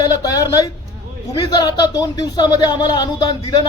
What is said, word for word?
तयार नाहीत. तुम्ही जर आता दोन दिवसामध्ये आम्हाला अनुदान दिलं